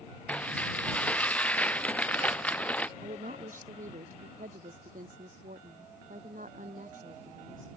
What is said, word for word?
I would not wish the reader to be prejudiced against Miss Wharton by the not unnatural feelings